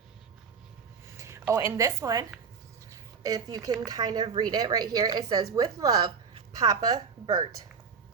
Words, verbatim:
Oh, and this one, if you can kind of read it right here, it says, "With love, Papa Bert."